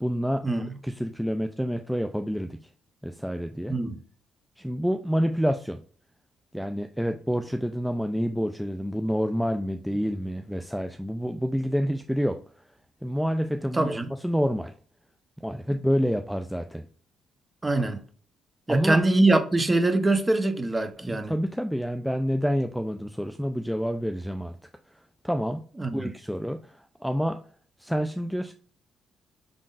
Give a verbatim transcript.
Bununla Hı. kırk küsür kilometre metro yapabilirdik vesaire diye. Hı. Şimdi bu manipülasyon. Yani evet borç ödedin ama neyi borç ödedin? Bu normal mi, değil mi vesaire. Şimdi bu, bu, bu bilgilerin hiçbiri yok. E, muhalefetin bunu Tabii canım. yapması normal. Muhalefet böyle yapar zaten. Aynen. Ya Ama kendi iyi yaptığı şeyleri gösterecek illa ki yani. tabii tabii yani ben neden yapamadım sorusuna bu cevabı vereceğim artık. Tamam bu ilk Evet. soru. Ama sen şimdi diyorsun